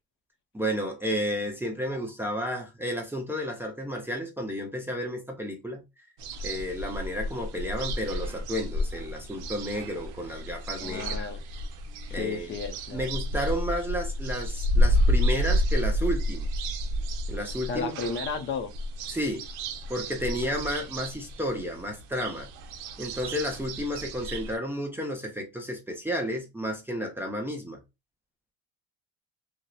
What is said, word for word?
Bueno, eh, siempre me gustaba el asunto de las artes marciales cuando yo empecé a verme esta película, eh, la manera como peleaban, pero los atuendos, el asunto negro con las gafas negras. Ah, sí, sí, eh, Me eso. gustaron más las, las, las primeras que las últimas. Las O sea, las últimas, primeras dos. sí, porque tenía más, más historia, más trama. Entonces las últimas se concentraron mucho en los efectos especiales más que en la trama misma.